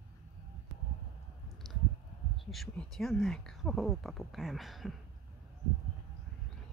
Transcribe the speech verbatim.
Ismét jönnek. Ó, papukám.